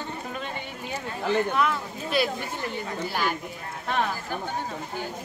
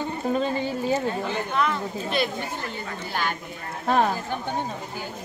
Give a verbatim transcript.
तुम लोगों ने ये लिया वीडियो? हाँ, वीडियो ले लीजिए। हाँ